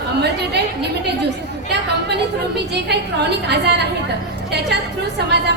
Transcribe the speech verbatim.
multitrade limited juice त्या company through मी जे काही क्रॉनिक आजार आहेत त्याच्या थ्रू समाजा